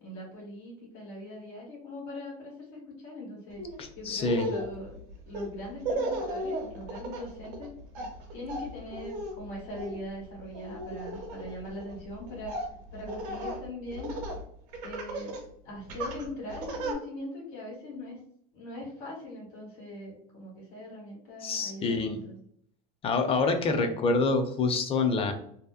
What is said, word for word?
en la política, en la vida diaria, como para, para hacerse escuchar. Entonces, yo creo que Sí, lo- los grandes profesores, los grandes docentes, tienen que tener como esa habilidad desarrollada para, para llamar la atención, para, para conseguir también eh, hacer entrar ese conocimiento que a veces no es, no es fácil. Entonces, como que esa herramienta ayuda un sí. montón. A- Ahora que recuerdo justo en la